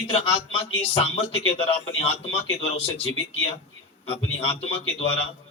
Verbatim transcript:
पवित्र आत्मा की सामर्थ्य के द्वारा, अपनी आत्मा के द्वारा उसे जीवित किया, अपनी आत्मा के द्वारा